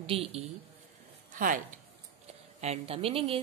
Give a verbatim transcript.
D E, height, and the meaning is